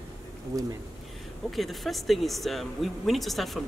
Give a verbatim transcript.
women. Okay, the first thing is um, we, we need to start from